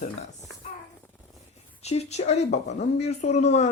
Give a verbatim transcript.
Çiftçi Ali Baba'nın bir sorunu var.